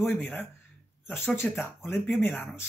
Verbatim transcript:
duemila la società Olimpia Milano